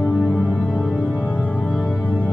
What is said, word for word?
(no speech)